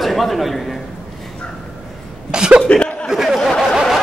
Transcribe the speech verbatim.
Does your mother know you're here?